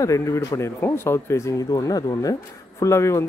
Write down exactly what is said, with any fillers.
ரெண்டு வீடு பண்ணியிருக்கோம். சவுத் ஃபேஸிங் இது ஒன்று அது ஒன்று. ஃபுல்லாகவே வந்து